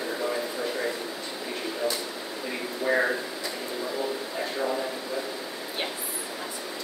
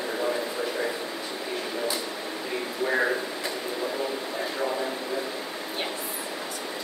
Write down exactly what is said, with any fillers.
We're going in first grade, some teaching girls, maybe wear a little extra on them. Yes.